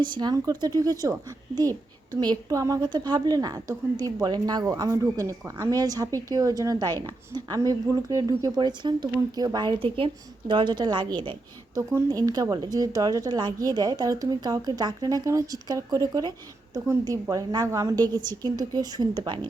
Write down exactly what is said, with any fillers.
স্নান করতে ঢুকেছো দীপ, তুমি একটু আমার কথা ভাবলে না? তখন দীপ বলে, না গো আমি ঢুকে নিকো, আমি আর ঝাঁপি কেউ ওর জন্য দায়ী না, আমি ভুল করে ঢুকে পড়েছিলাম, তখন কেউ বাইরে থেকে দরজাটা লাগিয়ে দেয়। তখন ইনকা বলে, যদি দরজাটা লাগিয়ে দেয় তাহলে তুমি কাউকে ডাকলে না কেন চিৎকার করে করে? তখন দীপ বলে, না গো আমি ডেকেছি কিন্তু কেউ শুনতে পায়নি।